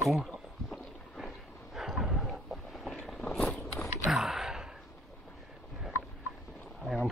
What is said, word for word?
con. Ah.